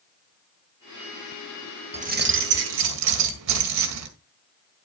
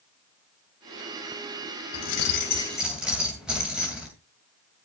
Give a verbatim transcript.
(no speech)